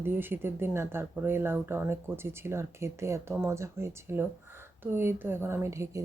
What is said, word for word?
যদিও শীতের দিন না, তারপরে এই লাউটা অনেক কচি ছিল আর খেতে এত মজা হয়েছিল। তো এই তো এখন আমি ঢেকে